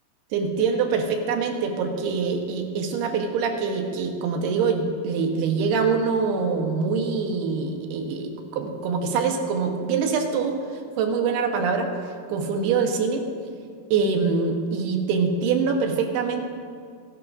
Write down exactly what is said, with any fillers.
Te entiendo perfectamente porque eh, es una película que, que, como te digo, le, le llega a uno muy, eh, eh, como, como que sales, como bien decías tú, fue muy buena la palabra, confundido del cine, eh, y te entiendo perfectamente.